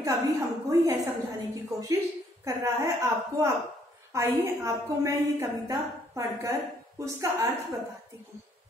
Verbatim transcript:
कभी हमको यह समझाने की कोशिश कर रहा है आपको। आप आइए आपको मैं ये कविता पढ़कर उसका अर्थ बताती हूँ।